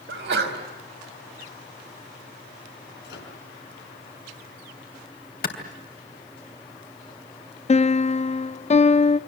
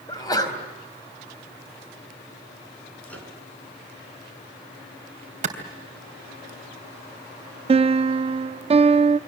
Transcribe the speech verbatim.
(no speech)